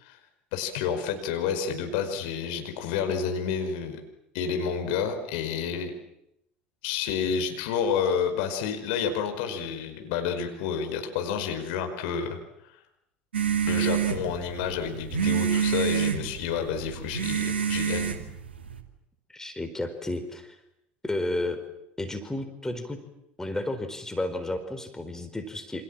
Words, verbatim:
Parce que en fait, euh, ouais, c'est de base, j'ai j'ai découvert les animés euh, et les mangas et j'ai j'ai toujours, euh, bah, c'est là il y a pas longtemps, j'ai, bah là du coup, euh, il y a trois ans, j'ai vu un peu le Japon en images avec des vidéos tout ça et je me suis dit ouais, vas-y, il faut que j'y, faut que j'y aille. J'ai capté. Euh, et du coup, toi, du coup, on est d'accord que si tu vas dans le Japon, c'est pour visiter tout ce qui est